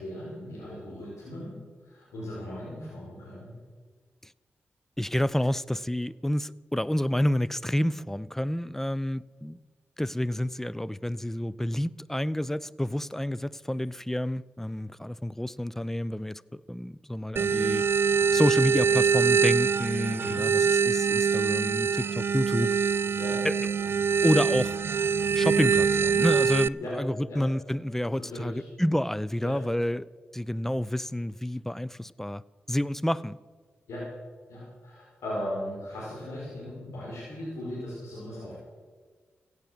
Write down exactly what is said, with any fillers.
erklären, wie Algorithmen unsere Meinung formen können? Ich gehe davon aus, dass sie uns oder unsere Meinungen extrem formen können. Ähm, deswegen sind sie ja, glaube ich, wenn sie so beliebt eingesetzt bewusst eingesetzt von den Firmen, ähm, grade von großen Unternehmen, wenn wir jetzt, ähm, so mal an die Social-Media-Plattformen denken, egal was es ist, Instagram, TikTok, YouTube, Ja. äh, oder auch Shopping-Plattformen, ne? Also, Ja, ja. Algorithmen finden wir ja heutzutage Natürlich. überall wieder, weil sie genau wissen, wie beeinflussbar sie uns machen. Ja, ja. Ähm, hast du vielleicht irgend 'n Beispiel, wo dir das besonders auf